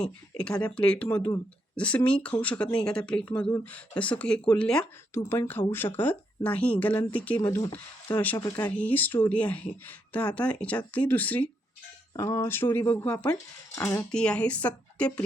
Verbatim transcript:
एखाद्या प्लेटमधून, जसं मी खाऊ शकत नाही एखाद्या प्लेटमधून, तसं हे कोल्ह्या तू पण खाऊ शकत नाही गलंतिकेमधून. तर अशा प्रकारे ही स्टोरी आहे. तर आता याच्यातली दुसरी स्टोरी बघू आपण. ती आहे सत्यप्रिया.